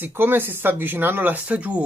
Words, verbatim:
Siccome si sta avvicinando la stagione